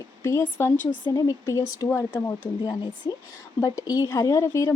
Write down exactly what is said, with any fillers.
PS one చూస్తేనే మీకు PS two అర్థమవుతుంది అనేసి. బట్ ఈ హరిహర వీర